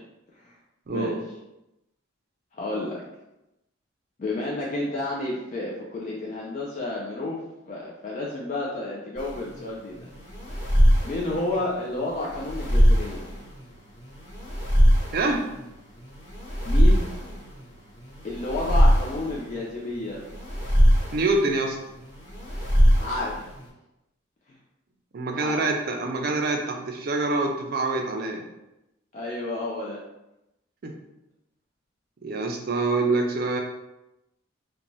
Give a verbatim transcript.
قول. ماشي، هقول لك. بما انك انت يعني في في كلية الهندسة منوف، ف- فلازم بقى ت- تجاوب السؤال دي ده. مين هو اللي وضع قانون الجاذبية؟ ايه؟ مين اللي وضع قانون الجاذبية؟ نيوتن يا اسطى. عارف. اما كان عارف. راقد اما كان راقد تحت الشجرة والتفاحة وقعت عليه. ايوه هو ده. يا اسطى اقول لك سؤال.